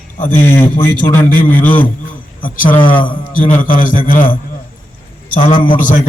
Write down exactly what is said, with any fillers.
అది పోయి చూడండి మీరు. అక్షర జూనియర్ కాలేజ్ దగ్గర చాలా మోటార్ సైకిల్